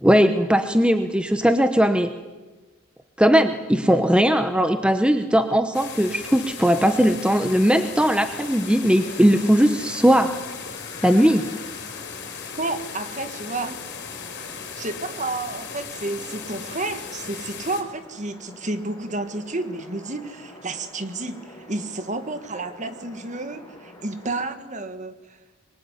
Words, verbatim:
Ouais, ils vont pas fumer ou des choses comme ça, tu vois, mais quand même, ils font rien. Genre, ils passent juste du temps ensemble que je trouve que tu pourrais passer le temps, le même temps l'après-midi, mais ils, ils le font juste ce soir, la nuit. Ouais, après, tu vois, je sais pas, hein, en fait, c'est c'est ton frère, c'est c'est toi, en fait, qui, qui te fait beaucoup d'inquiétude, mais je me dis, là, si tu me dis, ils se rencontrent à la place de jeu, ils parlent, euh,